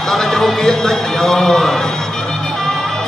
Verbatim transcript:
ta đã cho kia đấy rồi.